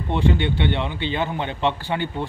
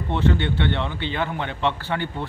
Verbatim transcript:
poster देखता जाओ ना कि यार हमारे पाकिस्तानी पोस्ट